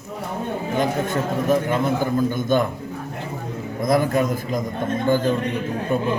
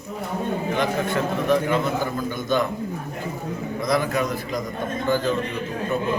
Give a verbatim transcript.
ಯಲಹಂಕ ಕ್ಷೇತ್ರದ ಗ್ರಾಮಾಂತರ ಮಂಡಲದ ಪ್ರಧಾನ ಕಾರ್ಯದರ್ಶಿಗಳಾದಂಥ ಮುನ್ರಾಜ್ ಅವರದ್ದು ಇವತ್ತು ಹುಟ್ಟುಹಬ್ಬ